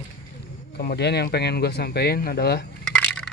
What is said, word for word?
Kemudian yang pengen gue sampaikan adalah